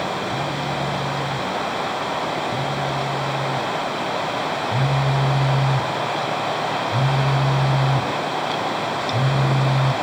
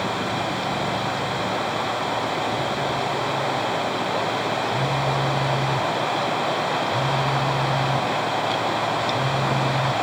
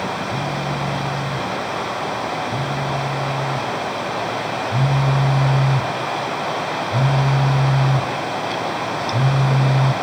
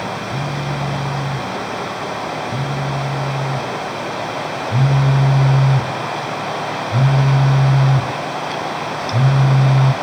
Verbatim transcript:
(no speech)